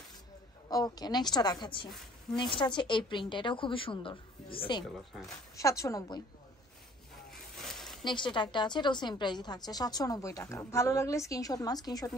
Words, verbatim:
ওকে নেক্সটটা দেখাচ্ছি। নেক্সট আছে এই প্রিন্ট, এটাও খুবই সুন্দর, সেম সাতশো নব্বই। নেক্সট এটা একটা আছে, এটাও সেম প্রাইসই থাকছে সাতশো নব্বই টাকা। ভালো লাগলে স্ক্রিনশট মাস স্ক্রিনশট